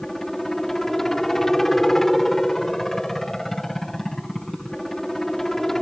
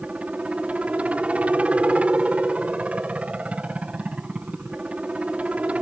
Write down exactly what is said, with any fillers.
(no speech)